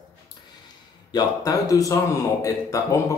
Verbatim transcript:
Ja täytyy sanoa, että onpa